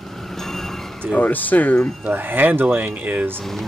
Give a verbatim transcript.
Dude, I would assume. The handling is